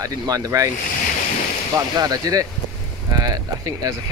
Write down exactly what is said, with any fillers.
I didn't mind the rain, but I'm glad I did it. Uh, I think there's a